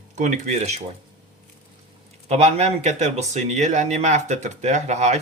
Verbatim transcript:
تكون كبيرة شوي. طبعا ما بنكتر بالصينية لاني ما عرفت ترتاح، رح